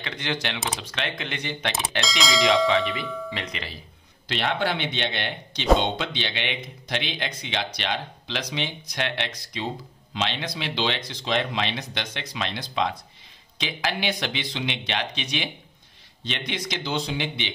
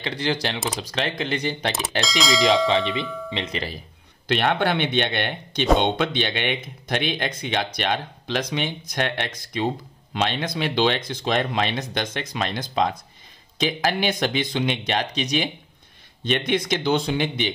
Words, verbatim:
कर दीजिए, चैनल को सब्सक्राइब कर लीजिए ताकि ऐसी वीडियो आपको आगे भी मिलती रहे। तो यहाँ पर हमें दिया गया है कि बहुपद दिया गया है थ्री एक्स की घात चार प्लस में छः एक्स क्यूब माइनस में दो एक्स स्क्वायर माइनस दस एक्स माइनस पाँच के अन्य सभी शून्य ज्ञात कीजिए। यदि इसके दो शून्य दिए